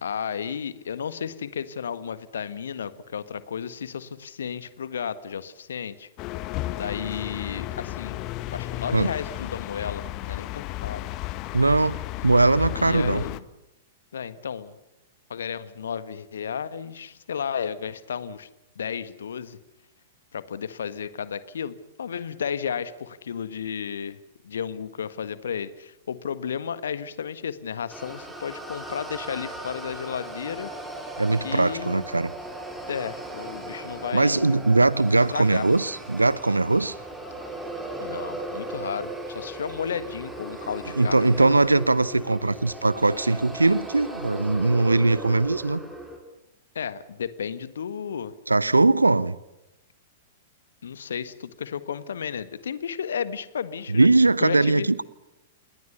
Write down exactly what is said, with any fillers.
Aí, eu não sei se tem que adicionar alguma vitamina ou qualquer outra coisa, se isso é o suficiente pro gato, já é o suficiente. Daí, assim, acho que nove reais por moela, não, moela não é caro. É, então, pagaria uns nove reais, sei lá, ia gastar uns dez, doze pra poder fazer cada quilo, talvez uns dez reais por quilo de, de angu que eu ia fazer pra ele. O problema é justamente esse, né? Ração você pode comprar, deixar ali fora da geladeira. É muito e... prático, né, cara? É, o bicho não vai. Mas o gato, o gato come arroz? O gato come arroz? Muito raro. Só se tiver um molhadinho com um caldo de então, carne. Então não adiantava você comprar com esse pacote de cinco quilos, que não, ele ia comer mesmo, né? É, depende do. Cachorro come. Não sei se todo cachorro come também, né? Tem bicho, é bicho pra bicho. Bicho, né? a cadelinha tive... aqui.